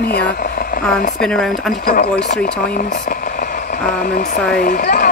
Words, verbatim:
here and spin around anti-clockwise three times um, and say